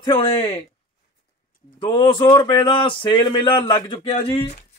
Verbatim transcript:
ਇੱਥੇ ਹੁਣੇ ਦੋ ਸੌ ਰੁਪਏ ਦਾ ਸੇਲ ਮੇਲਾ ਲੱਗ ਚੁੱਕਿਆ ਜੀ।